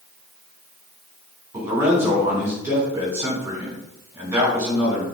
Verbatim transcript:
But Lorenzo, on his deathbed, sent for him, and that was another